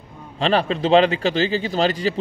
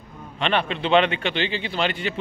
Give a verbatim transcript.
है ना, फिर दोबारा दिक्कत हुई क्योंकि तुम्हारी चीज़ें